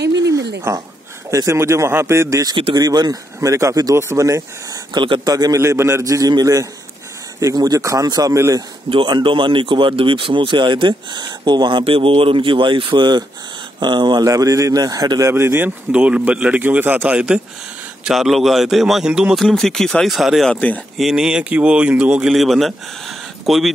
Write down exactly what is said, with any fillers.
Time ही नहीं मिल रहा। हाँ, जैसे मुझे वहाँ पे देश की तकरीबन मेरे काफी दोस्त बने, कलकत्ता के मिले, बनर्जी जी मिले, एक मुझे खान साहब मिले जो अंडोमान निकोबार द्वीप समूह से आए थे, वो वहाँ पे वो और उनकी वाइफ लाइब्रेरियन हेड लाइब्रेरियन दो लड़कियों के साथ आए थे, चार लोग आए थे। वहाँ हिंदू मुस्लिम सिख ईसाई सारे आते हैं, ये नहीं है कि वो हिंदुओं के लिए बना है। कोई भी